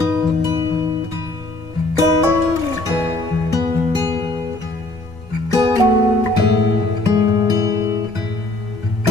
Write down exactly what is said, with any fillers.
(no speech)